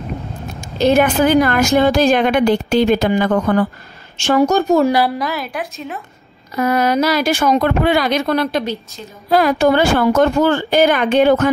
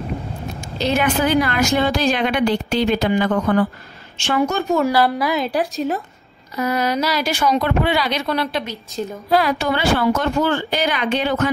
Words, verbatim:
এই রাস্তা দিয়ে না আসলে হয়তো এই জায়গাটা দেখতেই পেতাম না কখনো। শঙ্করপুর নাম না এটার ছিল? না, এটা শঙ্করপুরের আগের কোনো একটা বীচ ছিল। হ্যাঁ, তোমরা শঙ্করপুর এর আগের ওখানে